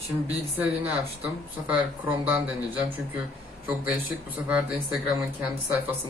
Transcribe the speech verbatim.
Şimdi bilgisayarı yeni açtım. Bu sefer Chrome'dan deneyeceğim çünkü çok değişik. Bu sefer de Instagram'ın kendi sayfasını